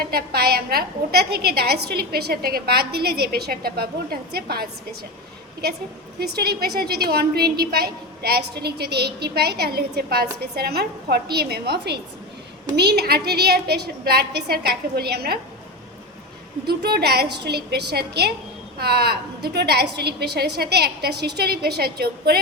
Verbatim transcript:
প্রেশারটা পাই আমরা, ওটা থেকে ডায়াস্টোলিক প্রেশারটাকে বাদ দিলে যে প্রেশারটা পাবো ওটা হচ্ছে পালস প্রেশার। ঠিক আছে, সিস্টোলিক প্রেশার যদি ওয়ান টোয়েন্টি পাই, ডায়াস্টোলিক যদি এইটটি পাই, তাহলে হচ্ছে পালস প্রেশার আমার forty M M of H. Mean arterial pressure blood pressure কাকে বলি আমরা? দুটো ডায়াস্টোলিক প্রেশারকে দুটো ডায়াস্টোলিক প্রেশারের সাথে একটা সিস্টোলিক প্রেশার যোগ করে